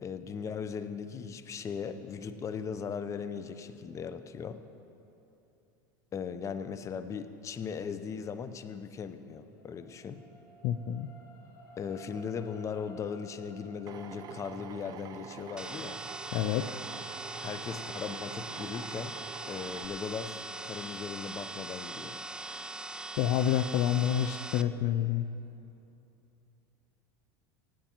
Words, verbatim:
e, dünya üzerindeki hiçbir şeye vücutlarıyla zarar veremeyecek şekilde yaratıyor. E, yani mesela bir çimi ezdiği zaman çimi bükemiyor. Öyle düşün. Hı hı. E, filmde de bunlar o dağın içine girmeden önce karlı bir yerden geçiyorlardı ya. Evet. Herkes kara batıp yürürken e, Legolas karın üzerinde bakmadan gidiyor. Oha, bir dakika, ben buna hiç dikkat etmedim.